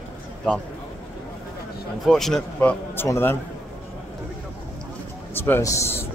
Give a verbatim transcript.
Done. Unfortunate, but it's one of them. Spurs